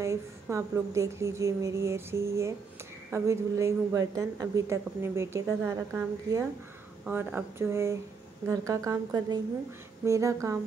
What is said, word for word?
Life आप लोग देख लीजिए मेरी ऐसी ही है। अभी धुल रही हूँ बर्तन। अभी तक अपने बेटे का सारा काम किया और अब जो है घर का काम कर रही हूँ। मेरा काम